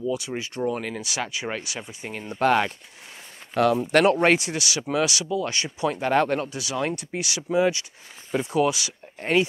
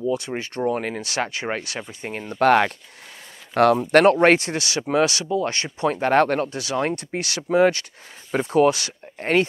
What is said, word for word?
water is drawn in and saturates everything in the bag. Um, they're not rated as submersible. I should point that out. They're not designed to be submerged, but of course, any